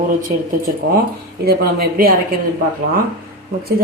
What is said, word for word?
ஊற வச்சு எடுத்து வச்சிருக்கோம். இதை இப்போ நம்ம எப்படி அரைக்கிறதுன்னு பார்க்கலாம். மிக்ஸி